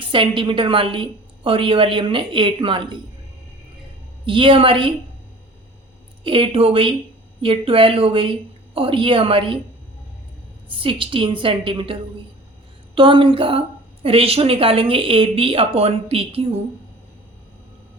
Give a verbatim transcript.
Centimetre मान ली और ये वाली हमने एट मान ली। ये हमारी एट हो गई, ये ट्वेल्व हो गई और ये हमारी सिक्सटीन सेंटीमीटर हो गई। तो हम इनका रेशो निकालेंगे A B upon P Q.